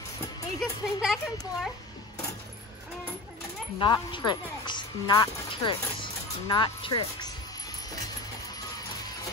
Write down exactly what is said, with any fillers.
You just swing back and forth. And for the next not one, tricks, not tricks, not tricks.